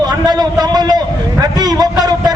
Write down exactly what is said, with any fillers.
అన్నలు తమ్ముళ్ళు ప్రతి ఒక్కరు